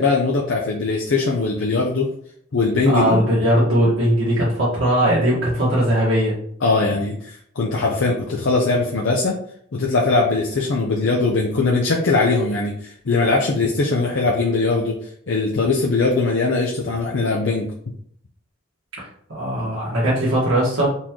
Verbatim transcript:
بقى الموضة بتاعت البلاي ستيشن والبلياردو والبنج اه دي. البلياردو والبنج دي كانت فترة دي كانت فترة ذهبية. اه يعني كنت حرفيا كنت تخلص لعب في مدرسه وتطلع تلعب بلاي ستيشن وبلياردو وبن... كنا بنشكل عليهم يعني. اللي ما لعبش بلاي ستيشن يروح يلعب جيم بلياردو. الترابيزه البلياردو مليانه قشطه، تعالى نروح نلعب بنج. اه انا جات لي فترة يا اسطى